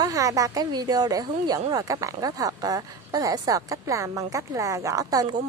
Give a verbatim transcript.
Có hai ba cái video để hướng dẫn rồi, các bạn có thật có thể search cách làm bằng cách là gõ tên của